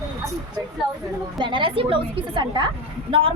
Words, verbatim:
Banarasi blouse pieces అంట. Normal